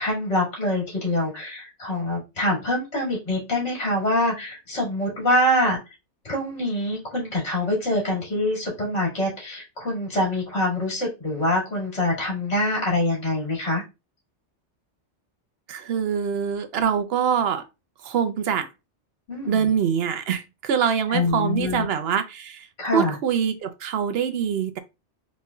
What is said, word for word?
ขั้นบล็อกเลยทีเดียว ขอถามเพิ่มเติมอีกนิดได้ไหมคะว่า สมมุติว่าพรุ่งนี้คุณกับเขาไปเจอกันที่ซูเปอร์มาร์เกต คุณจะมีความรู้สึก หรือว่าคุณจะทำหน้าอะไรยังไงไหมคะ? คือเราก็คงจะอืเดินม หนีอะ คือเรายังอไา ม่พร้อมที่จะแบบว่าคพู่ดะ คุยกับเขาได้ดี แต่